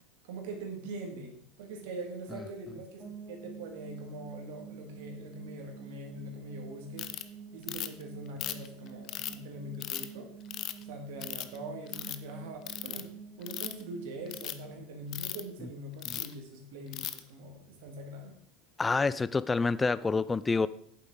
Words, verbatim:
como que te entiende, porque es que hay algunos algoritmos que, que te ponen ahí como lo, lo, que, lo que medio recomiendas, lo que medio busques, y si le metes una cosa así como entrenamiento público, o sea, te daña todo y es como que, ajá, uno construye eso, o sea, la gente no entiende, entonces uno construye sus playlists como es tan sagrado. Ah, estoy totalmente de acuerdo contigo.